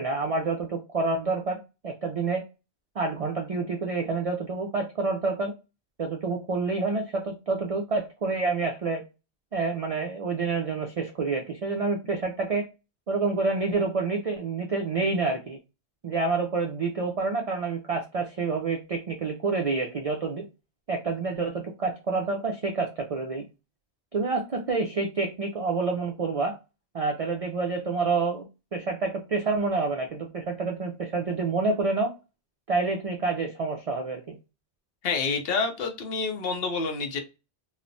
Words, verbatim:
না আমার যতটুকু করার দরকার একটা দিনে আট ঘন্টা ডিউটি করে এখানে যতটুকু কাজ করার দরকার, যতটুকু করলেই হয় না সত ততটুকু কাজ করেই আমি আসলে অ্যা মানে ওই দিনের জন্য শেষ করি আরকি। সেজন্য আমি প্রেশারটাকে ওরকম করে নিজের উপর নিতে নিতে নেই না আরকি। যে আমার উপরে দিতেও পারে না কারণ আমি কাজটা সেভাবে টেকনিক্যালি করে দেই আরকি। যত দি একটা দিনে যতটুকু কাজ করা দরকার সেই কাজটা করে দেই। তুমি আস্তে, আস্তে সেই টেকনিক অবলম্বন করবা। আ তাহলে দেখবা যে তোমারও প্রেশারটাকে প্রেশার মনে হবে না। কিন্তু প্রেশারটাকে তুমি প্রেশার যদি মনে করে নাও, তাইলেই তুমি কাজের সমস্যা হবে আরকি। হ্যাঁ, এইটা তো তুমি মন্দ বলোনি যে